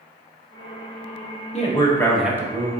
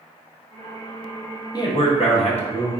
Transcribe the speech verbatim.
Yeah, word around the room